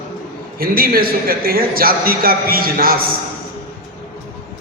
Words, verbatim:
हिंदी में इसको कहते हैं जाति का बीज नाश।